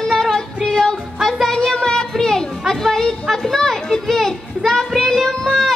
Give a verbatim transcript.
Народ привел, а за ним и апрель. Отворить окно и дверь, за апрелем май.